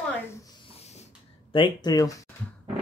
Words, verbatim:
One. Take two.